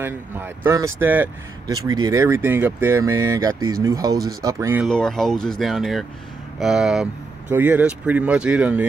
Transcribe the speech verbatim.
my thermostat, just redid everything up there, man. Got these new hoses, upper and lower hoses down there. Um, so yeah, that's pretty much it on the